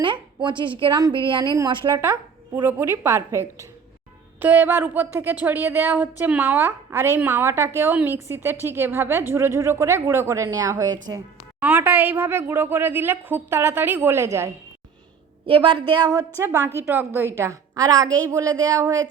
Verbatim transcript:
পঁচিশ গ্রাম বিরিয়ানির মশলাটা পুরোপুরি পারফেক্ট। তো এবার উপর থেকে ছড়িয়ে দেওয়া হচ্ছে মাওয়া, আর এই মাওয়াটাকেও মিক্সিতে ঠিক এভাবে ঝুড়ো ঝুড়ো করে গুঁড়ো করে নেওয়া হয়েছে। মাওয়াটা এইভাবে গুঁড়ো করে দিলে খুব তাড়াতাড়ি গলে যায়। এবার দেয়া হচ্ছে বাকি টক দইটা, আর আগেই বলে দেওয়া হয়েছে